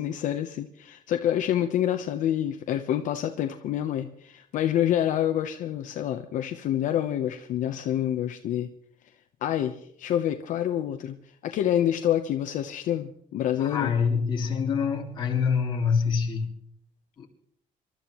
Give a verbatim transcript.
de série, assim. Só que eu achei muito engraçado e é, foi um passatempo com minha mãe. Mas no geral eu gosto, sei lá, gosto de filme de herói, gosto de filme de ação, gosto de. Ai, deixa eu ver, qual era o outro? Aquele Ainda Estou Aqui, você assistiu? Brasileiro? Ah, isso ainda não, ainda não assisti.